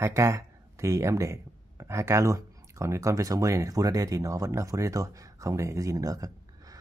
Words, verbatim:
hai K thì em để hai K luôn. Còn cái con V sáu mươi này Full hát đê thì nó vẫn là Full hát đê thôi, không để cái gì nữa cả.